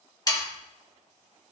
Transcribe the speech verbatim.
(no speech)